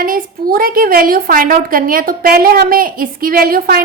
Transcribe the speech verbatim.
इस पूरे की वैल्यू फाइंड आउट करनी है तो पहले हमें इसकी वैल्यू फाइंड